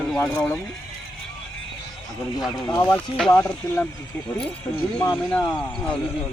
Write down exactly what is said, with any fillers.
water రావడం అక్కడికి water కావాల్సి వాటర్ పిల్లం పెట్టి మా మీద